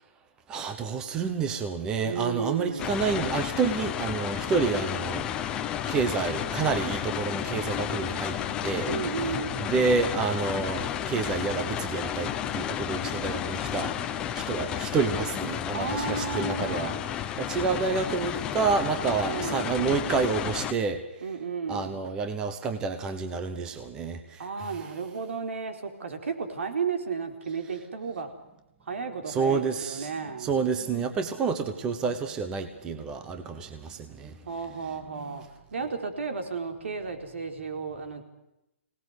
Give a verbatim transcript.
あ、どうするんでしょうね。あの、あんまり聞かない、あ、一人、あの、一人、あの、経済、かなりいいところの経済学部に入って、で、あの、経済やら物理やりたいっていうことで、うちの大学に来た人が一人いますね。あの、私が知ってる中では。違う大学に行くか、またはさ、もう一回応募して、うんうん。あの、やり直すかみたいな感じになるんでしょうね。ああ、なるほどね。そっか。じゃあ結構大変ですね。なんか決めていった方が早いことは早そういですよです。ね。そうですね。やっぱりそこのちょっと共済組織がないっていうのがあるかもしれませんね。はあはあはあ。で、あと例えばその経済と政治をあの